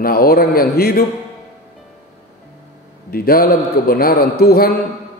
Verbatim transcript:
Nah, orang yang hidup di dalam kebenaran Tuhan